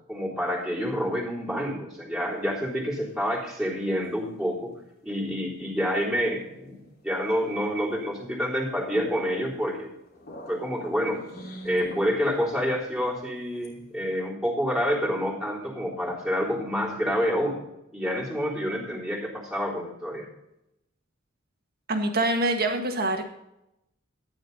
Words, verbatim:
como para que ellos roben un banco. O sea, ya, ya sentí que se estaba excediendo un poco y, y, y ya ahí me, ya no, no, no, no sentí tanta empatía con ellos porque fue como que, bueno, eh, puede que la cosa haya sido así eh, un poco grave, pero no tanto como para hacer algo más grave aún. Y ya en ese momento yo no entendía qué pasaba con la historia. A mí también me, ya me empezó a dar